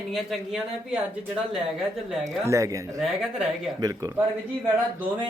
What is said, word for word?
ਇੰਨੀਆਂ ਚੰਗੀਆਂ ਨੇ ਵੀ ਅੱਜ ਜਿਹੜਾ ਲੈ ਗਿਆ ਤੇ ਲੈ ਗਿਆ ਲੈ ਗਿਆ ਰਹਿ ਗਿਆ ਤੇ ਰਹਿ ਗਿਆ ਬਿਲਕੁਲ। ਪਰ ਵੀ ਜੀ ਵੈੜਾ ਦੋਵੇਂ